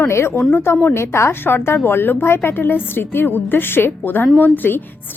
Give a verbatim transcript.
আন্দোলনের অন্যতম নেতা সর্দার বল্লভভাই প্যাটেলের স্মৃতির উদ্দেশ্যে প্রধানমন্ত্রী